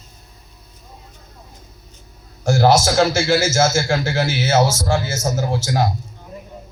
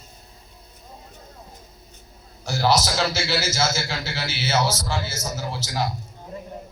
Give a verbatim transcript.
అది రాష్ట్ర కమిటీకి కానీ జాతీయ కమిటీ కానీ ఏ అవసరాలు ఏ సందర్భం వచ్చినా